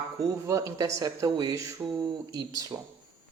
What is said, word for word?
A curva intercepta o eixo Y.